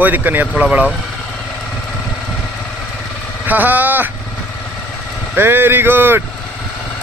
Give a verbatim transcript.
कोई दिक्कत नहीं है, थोड़ा बढ़ाओ। हाँ वेरी गुड।